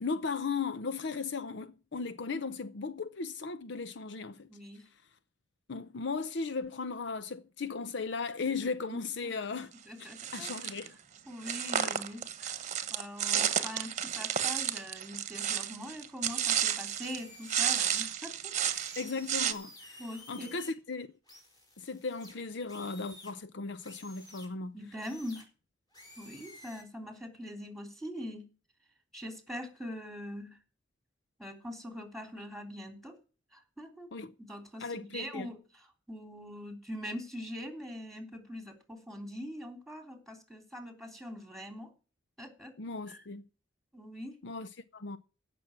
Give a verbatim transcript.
nos parents, nos frères et sœurs, on, on les connaît, donc c'est beaucoup plus simple de les changer en fait. Oui. Donc moi aussi, je vais prendre euh, ce petit conseil-là et je vais commencer euh, à changer. Oui, oui. Euh, on fera un petit partage euh, ultérieurement et comment ça s'est passé et tout ça. Exactement. En tout Ok. cas, c'était, c'était un plaisir euh, d'avoir cette conversation avec toi, vraiment. Idem. Oui, ça, ça m'a fait plaisir aussi. Et j'espère que euh, qu'on se reparlera bientôt Oui, d'autres avec sujets plaisir. ou, ou du même sujet, mais un peu plus approfondi encore, parce que ça me passionne vraiment. Moi aussi. Oui. Moi aussi, vraiment.